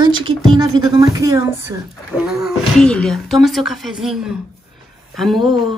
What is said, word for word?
que tem na vida de uma criança. Não, filha, toma seu cafezinho. Amor.